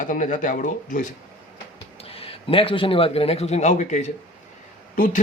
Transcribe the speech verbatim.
આ તમને જાતે આવડવો જોઈશે. નેક્સ્ટ ક્વેશ્ચનની વાત કરીએ. નેક્સ્ટ ક્વેશ્ચન આવું કંઈક કહે છે, ટુ